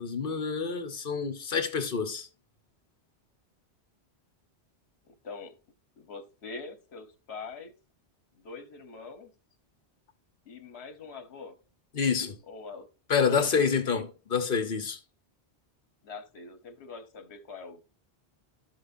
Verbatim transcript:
São sete pessoas. Então, você, seus pais, dois irmãos e mais um avô? Isso. Ou... Pera, dá seis então. Dá seis, isso. Dá seis. Eu sempre gosto de saber qual é o